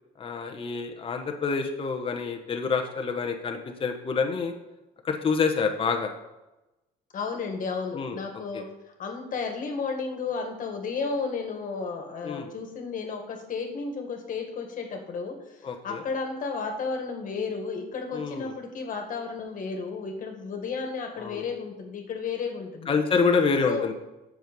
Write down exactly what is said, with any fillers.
ఆహ్, ఈ ఆంధ్రప్రదేశ్‌లో గాని, తెలుగు రాష్ట్రాల్లో గాని కనిపించని పూలన్నీ అక్కడ చూసేసారు బాగా. అవునండి. అవును. హ్మ్. నాకు ఓకే. అంత ఎర్లీ మార్నింగు, అంత ఉదయం నేను ఆహ్, హ్మ్. చూసింది నేను ఒక స్టేట్ నుంచి ఇంకో స్టేట్‌కొచ్చేటప్పుడు, ఓకే. అక్కడంతా వాతావరణం వేరు. హ్మ్. ఇక్కడికొచ్చినప్పటికి వాతావరణం వేరు. ఇక్కడ ఉదయాన్నే అక్కడ అవును. వేరేగుంటుంది. ఇక్కడ వేరేగుంటుంది. కల్చర్ గూడా వేరే సో ఉంటుంది.